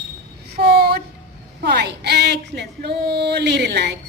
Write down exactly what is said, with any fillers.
four, five. Excellent. Slowly relax.